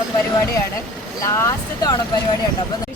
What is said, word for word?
പരിപാടിയാണ്, ലാസ്റ്റത്തെ ഓണപരിപാടിയാണ്. അപ്പോൾ